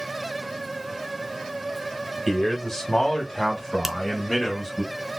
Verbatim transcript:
Here, the smaller town fry and minnows with